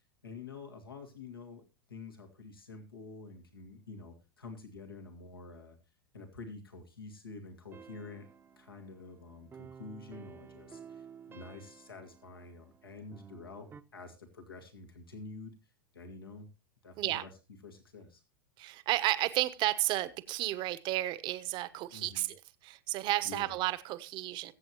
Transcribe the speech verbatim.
And you know, as long as you know things are pretty simple and can, you know, come together in a more uh, in a pretty cohesive and coherent kind of um, conclusion, or just nice, satisfying um, end throughout as the progression continued, then you know, definitely a Yeah. recipe for success. I, I I think that's uh, the key right there is uh, Hmm. cohesive. So it has to have a Yeah. lot of cohesion.